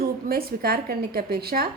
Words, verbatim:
रूप में स्वीकार करने की अपेक्षा